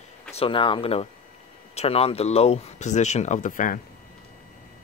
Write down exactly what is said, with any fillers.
So now I'm gonna turn on the low position of the fan.